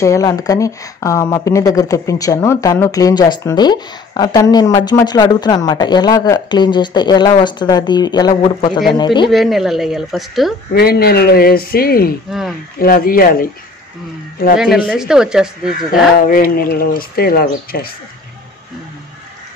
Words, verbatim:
చేయాలి, అందుకని మా పిన్ని దగ్గర తెప్పించాను. తను క్లీన్ చేస్తుంది. తను నేను మధ్య మధ్యలో అడుగుతున్నాను అనమాట, ఎలాగ క్లీన్ చేస్తే ఎలా వస్తుంది, అది ఎలా ఊడిపోతుంది అనేది. వేడి నీళ్ళలో వేయాలి, ఫస్ట్ వేడి నీళ్ళలో వేసి ఇలా తీయాలి. ఇలా వేస్తే వచ్చేస్తుంది ఈజీగా. వేడి నీళ్ళలో వస్తే ఇలాగ వచ్చేస్తుంది.